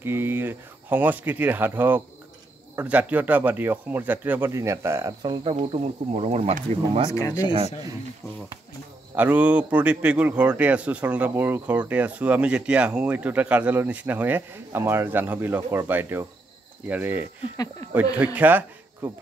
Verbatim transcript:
কি সংস্কৃতিৰ সাধক আৰু জাতীয়তাবাদী অসমৰ জাতীয়তাবাদী নেতা আচলতে বহুতো মোৰ খুব মৰমৰ মাতৃভূমা আৰু প্ৰদীপ পেগুৰ ঘৰতে আছোঁ চৰণদা বড়োৰ ঘৰতে আছোঁ আমি যেতিয়া আহোঁ এইটো এটা কাৰ্যালয়ৰ নিচিনা হয়ে আমাৰ জাহ্নৱী লহকৰ বাইদেউ ইয়াৰে অধ্যক্ষা খুব